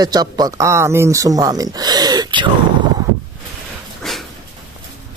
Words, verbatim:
capak. Amin summa amin.